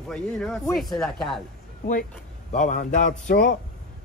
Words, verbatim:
Vous voyez là, oui. Ça c'est la cale. Oui. Bon, en dedans de ça,